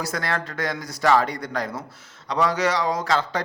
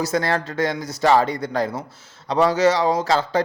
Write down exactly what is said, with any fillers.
പോയിസനായിട്ടിട്ട് ഞാൻ just add ചെയ്തിട്ടുണ്ടായിരുന്നു. അപ്പോൾ നമുക്ക് കറക്റ്റായിട്ട്